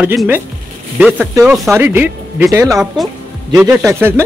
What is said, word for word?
Margin में बेच सकते हो। सारी डी, डिटेल आपको जे जे टेक्सटाइल्स में